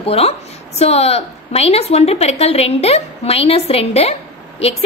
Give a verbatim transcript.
போறோம். So minus ஒன்று பெருக்கல் ரெண்டு மைனஸ் ரெண்டு, x